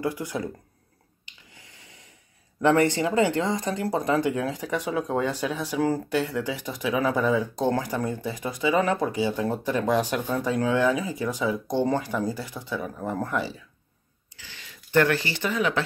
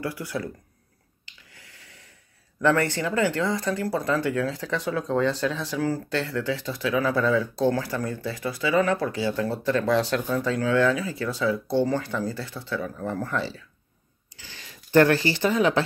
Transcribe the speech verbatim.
es tu salud. La medicina preventiva es bastante importante. Yo en este caso lo que voy a hacer es hacerme un test de testosterona para ver cómo está mi testosterona, porque ya tengo, voy a hacer treinta y nueve años y quiero saber cómo está mi testosterona. Vamos a ello. Te registras en la página